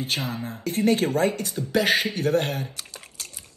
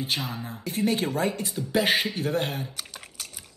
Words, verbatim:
Chana. If you make it right, it's the best shit you've ever had.